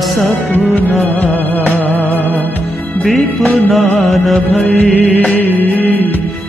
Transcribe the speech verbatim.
सपना विपुना नभई